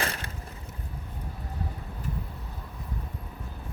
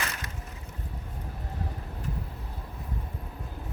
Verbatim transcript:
(no speech)